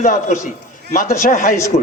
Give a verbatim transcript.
Madrasa high school